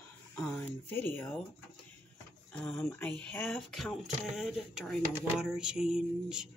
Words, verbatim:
on video. Um, I have counted during a water change